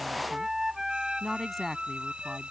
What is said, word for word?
Not exactly, replied